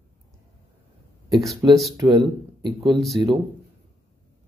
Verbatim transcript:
X plus twelve equals zero.